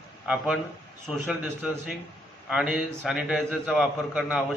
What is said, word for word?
आपण social distancing आणि सॅनिटायझरचा वापर करणं आवश्यक